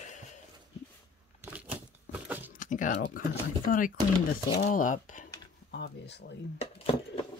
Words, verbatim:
I got all kinds. I thought I cleaned this all up, obviously.